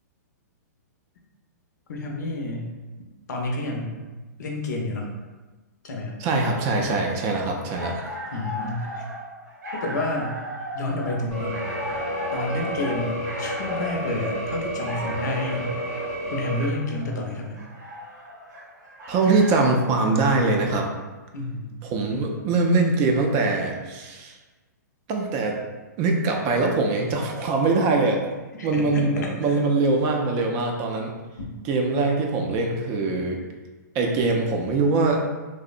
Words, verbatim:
ใช่ครับใช่ใช่ใช่แล้วครับใช่แล้วเท่าที่จำความได้เลยนะครับผมเริ่มเล่นเกมตั้งแต่ตั้งแต่นึกกลับไปแล้วผมยังจำความไม่ได้เลยมันมันมันมันเร็วมากมันเร็วมากตอนนั้นเกมแรกที่ผมเล่นคือไอเกมผมไม่รู้ว่า